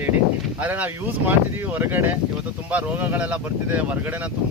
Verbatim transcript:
ಹೇಳಿ. ಆದರೆ ನಾವು ಯೂಸ್ ಮಾಡ್ತಿದ್ದೀವಿ ಹೊರಗಡೆ. ಇವತ್ತು ತುಂಬ ರೋಗಗಳೆಲ್ಲ ಬರ್ತಿದೆ ಹೊರಗಡೆ. ನಾನು